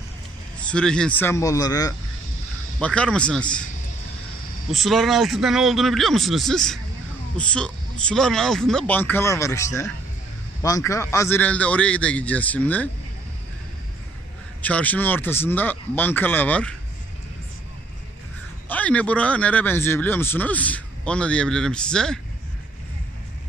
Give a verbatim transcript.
Sürühün sembolleri. Bakar mısınız? Bu suların altında ne olduğunu biliyor musunuz siz? Bu su, suların altında bankalar var işte. Banka. Az ileride oraya da gideceğiz şimdi. Çarşının ortasında bankalar var. Aynı bura nereye benziyor biliyor musunuz? Onu da diyebilirim size.